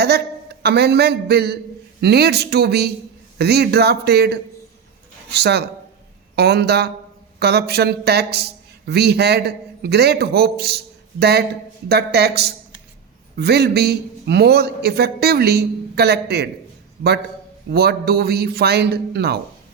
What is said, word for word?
That amendment bill needs to be redrafted, sir. On the corruption tax, we had great hopes that the tax will be more effectively collected. But what do we find now?